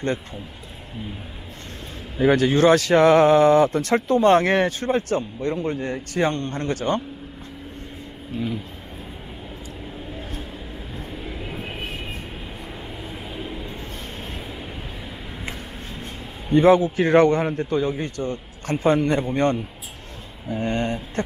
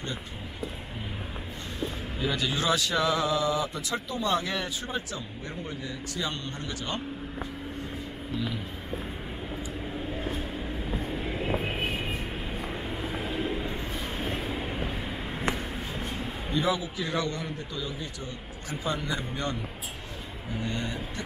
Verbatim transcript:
플랫폼. 음. 여기가 이제 유라시아 어떤 철도망의 출발점, 뭐 이런 걸 이제 지향하는 거죠. 음. 이바구길이라고 하는데 또 여기 저 간판에 보면 에,